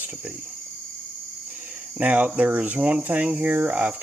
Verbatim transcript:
to be. Now, there is one thing here I've